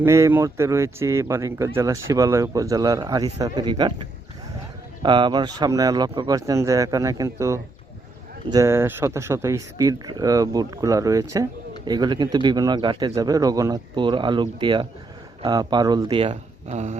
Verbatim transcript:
আমি এই মুহূর্তে রয়েছি মানিকগঞ্জ জেলার শিবালয় উপজেলার আরিসা ফেরিঘাট। আমার সামনে লক্ষ্য করছেন যে এখানে কিন্তু যে শত শত স্পিড বোটগুলো রয়েছে, এগুলো কিন্তু বিভিন্ন ঘাটে যাবে, রঘুনাথপুর, আলুকদিয়া, পারুলদিয়া,